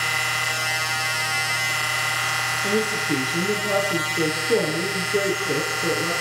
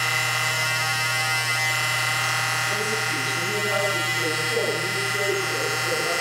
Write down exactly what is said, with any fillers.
Questi qui sono i graffi che sono in quel posto.